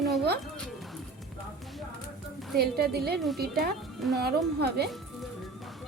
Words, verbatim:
নেব। তেলটা দিলে রুটিটা নরম হবে।